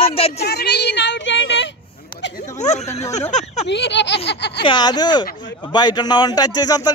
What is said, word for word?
కాదు బయట ఉన్నావంటే టచ్ చేసి